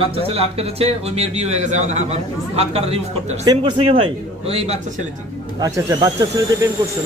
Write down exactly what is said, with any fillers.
বাচ্চা ছেলে হাত কেটেছে, ওই মেয়ের বিয়ে হয়ে গেছে, হাত কাটা রিমুভ করতে হবে। প্রেম করছে কি ভাই? ওই বাচ্চা ছেলেটি। আচ্ছা আচ্ছা, বাচ্চা ছেলেতে প্রেম করছে।